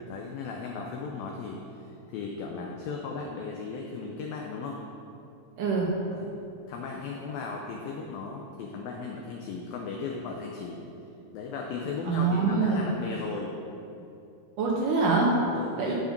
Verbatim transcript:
Đấy, nên là em vào Facebook nó thì thì kiểu là chưa có bạn bè gì đấy thì mình kết bạn đúng không? Ừ. Thằng bạn em cũng vào tìm Facebook nó thì thằng bạn em ở Thanh Trì, con bé kia cũng ở Thanh Trì. Đấy, vào tìm Facebook nhau thì nó đã là bạn bè rồi. Ồ thế hả? Vậy